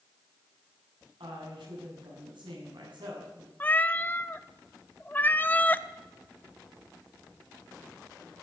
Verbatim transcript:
I should have done the same myself.